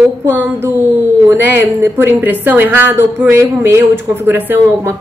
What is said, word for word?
ou quando, né, por impressão errada ou por erro meu de configuração, alguma